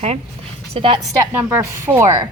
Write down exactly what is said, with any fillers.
Okay, so that's step number four.